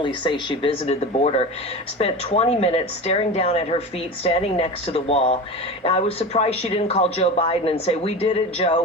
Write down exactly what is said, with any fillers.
say she visited the border, spent twenty minutes staring down at her feet, standing next to the wall. I was surprised she didn't call Joe Biden and say, "We did it, Joe.